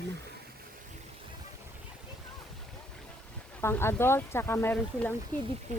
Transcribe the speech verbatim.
pang adult, tsaka mayroon silang kiddie pool.